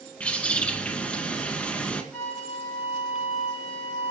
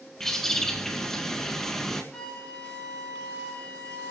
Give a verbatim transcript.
(no speech)